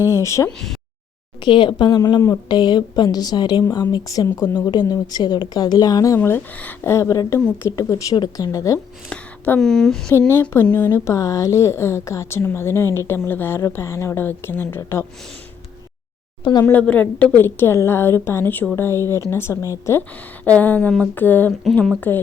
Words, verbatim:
അതിനുശേഷം ഓക്കെ, അപ്പോൾ നമ്മൾ മുട്ടയും പഞ്ചസാരയും ആ മിക്സ് നമുക്ക് ഒന്നുകൂടി ഒന്ന് മിക്സ് ചെയ്ത് കൊടുക്കുക. അതിലാണ് നമ്മൾ ബ്രെഡ് മുക്കിയിട്ട് പൊരിച്ച് കൊടുക്കേണ്ടത്. അപ്പം പിന്നെ പൊന്നൂന് പാല് കാച്ചണം. അതിന് വേണ്ടിയിട്ട് നമ്മൾ വേറൊരു പാൻ അവിടെ വയ്ക്കുന്നുണ്ട് കേട്ടോ. അപ്പോൾ നമ്മൾ ബ്രെഡ് പൊരിക്കാനുള്ള ആ ഒരു പാന് ചൂടായി വരുന്ന സമയത്ത് നമുക്ക് നമുക്ക്